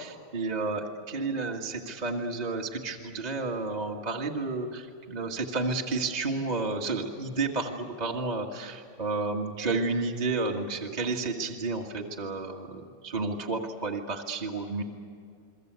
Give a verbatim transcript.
Et heu, quelle est la cette fameuse, heu est-ce que tu voudrais, heu, en parler de de cette fameuse question, heu, ce idée pardon pardon, heu, hem, tu as eu une idée, heu, donc c'est quelle est cette idée en fait, heu, selon toi? Pourquoi elle est partie, revenue?